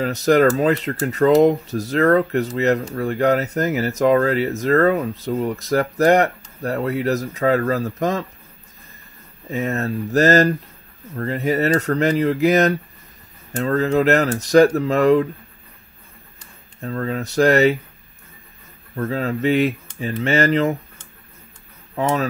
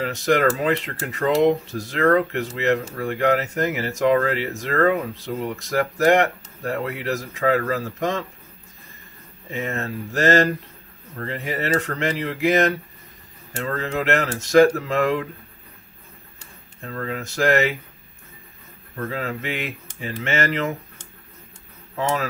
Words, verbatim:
We're going to set our moisture control to zero because we haven't really got anything, and it's already at zero, and so we'll accept that. That way he doesn't try to run the pump. And then we're going to hit enter for menu again, and we're going to go down and set the mode, and we're going to say we're going to be in manual on and